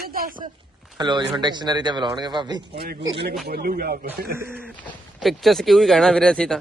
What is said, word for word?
Hello ਜੀ ਹੁਣ dictionary ਤੇ ਬੁਲਾਉਣਗੇ ਭਾਬੀ। ਓਏ ਗੂਗਲ ਕੋ ਬੋਲੂਗਾ ਆਪ। ਪਿਕਚਰਸ ਕਿਉਂ ਹੀ ਕਹਿਣਾ ਵੀਰੇ ਅਸੀਂ ਤਾਂ।